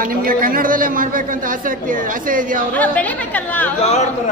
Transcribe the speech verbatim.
ನಿಮ್ಗೆ ಕನ್ನಡದಲ್ಲೇ ಮಾಡ್ಬೇಕಂತ ಆಸಕ್ತಿ ಆಸೆ ಇದೆಯಾ? ಅವರು ಬೆಳಿಬೇಕಲ್ವಾ?